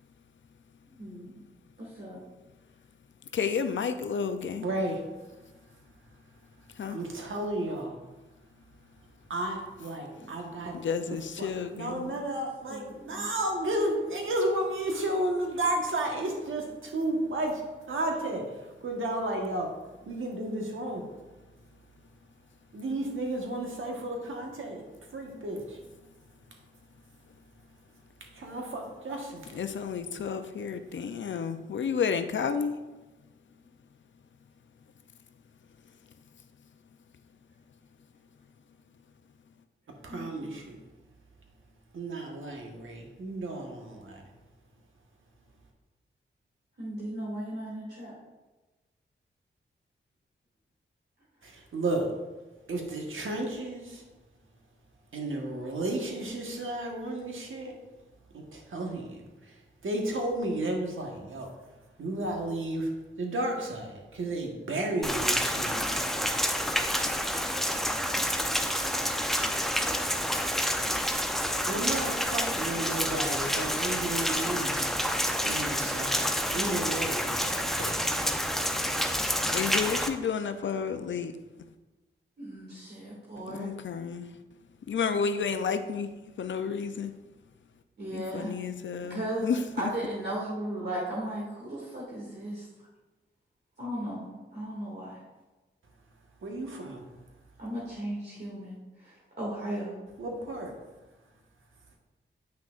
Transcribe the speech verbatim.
What's up? Okay, your mic a little again. Ray. Huh? I'm telling you, I like I got just as chill. No, no, no, like no, this niggas want me to show on the dark side. It's just too much content. We're down like yo, we can do this wrong. These niggas want to cipher the content. Freak bitch. Trying to fuck Justin. It's only twelve here. Damn. Where you at in Cali? I promise you. I'm not lying, Ray. You know I'm not lying. And do you know why you're not in a trap? Look, if the trenches and the relationship side running the shit, I'm telling you, they told me, they was like, yo, you gotta leave the dark side, because they buried you. What you doing up uh, late? Mm, shit, bored. Okay. You remember when you ain't like me for no reason? Yeah. Funny as hell. Because I didn't know who, like, I'm like, who the fuck is this? I don't know. I don't know why. Where you from? I'm a changed human. Ohio. What part?